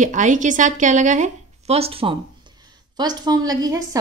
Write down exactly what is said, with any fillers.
ये आई के साथ क्या लगा है, फर्स्ट फॉर्म, फर्स्ट फॉर्म लगी है